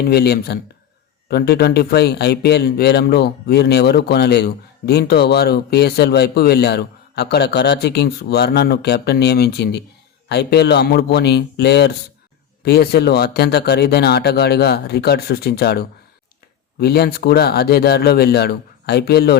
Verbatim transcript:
Williamson. Twenty twenty five IPL వేలంలో వీరిని ఎవరూ కొనలేదు. దీంతో వారు పీఎస్ఎల్ వైపు వెళ్లారు. అక్కడ కరాచీ కింగ్స్ వార్నర్ను కెప్టెన్ నియమించింది. ఐపీఎల్లో అమ్ముడుపోని ప్లేయర్స్ పీఎస్ఎల్లో అత్యంత ఖరీదైన ఆటగాడిగా రికార్డు సృష్టించాడు. విలియమ్స్ కూడా అదే దారిలో వెళ్ళాడు. ఐపీఎల్లో